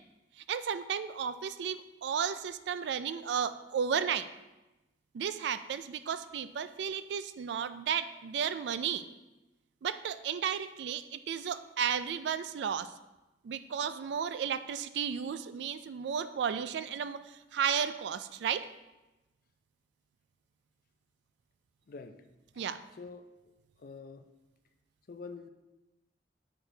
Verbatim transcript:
And sometimes office leave all system running uh, overnight. This happens because people feel it is not that their money, but uh, indirectly it is uh, everyone's loss, because more electricity use means more pollution and a m- higher cost, right? Right. Yeah. So, uh, so one